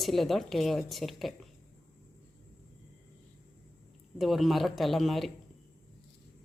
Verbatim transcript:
சில தான் கீழே வச்சுருக்கேன். இது ஒரு மரக்கலை மாதிரி.